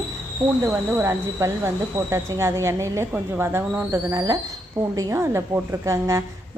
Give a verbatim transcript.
பூண்டு வந்து ஒரு அஞ்சு பல் வந்து போட்டாச்சுங்க. அது எண்ணெயிலே கொஞ்சம் வதங்கணுன்றதுனால பூண்டையும் அதில் போட்டிருக்காங்க.